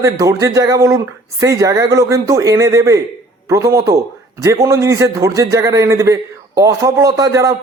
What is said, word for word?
ধৈর্যের জায়গা বলুন, সেই জায়গাগুলো কিন্তু এনে দেবে। প্রথমত যে কোনো জিনিসের ধৈর্যের জায়গাটা এনে দেবে। অসফলতা যারা